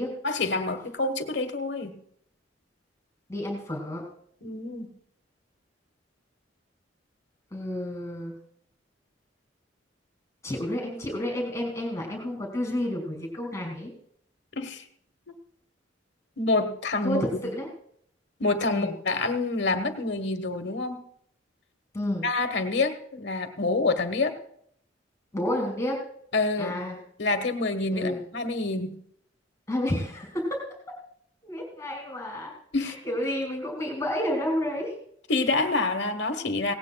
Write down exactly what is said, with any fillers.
Nó chỉ nằm ở cái câu chữ đấy thôi. Đi ăn phở. Ừm. Ừm. Chịu đấy, em chịu đấy, em em em là em không có tư duy được với cái câu này ấy. Một thằng Thôi thực mục sự đấy. một thằng mục đã ăn là mất mười nghìn rồi đúng không? Ừm. Ba thằng điếc là bố của thằng điếc. Bố của thằng điếc. Ờ, À. là thêm mười nghìn nữa, Ừ. hai mươi nghìn. Biết ngay mà. Kiểu gì mình cũng bị bẫy ở đâu đấy. Thì đã bảo là nó chỉ là